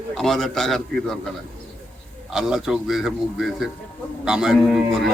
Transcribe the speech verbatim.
আমাদের টাকার কি দরকার আছে? আল্লাহ চোখ দিয়েছে, মুখ দিয়েছে, কামাই রুজি করে